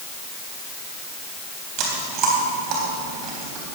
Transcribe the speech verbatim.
(no speech)